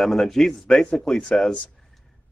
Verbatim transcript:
them. And then Jesus basically says,